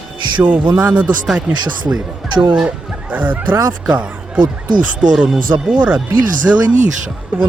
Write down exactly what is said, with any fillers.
що вона недостатньо щаслива, що е, травка по ту сторону забора більш зеленіша.